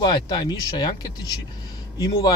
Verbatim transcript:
Това е taj Miša Janketić i mu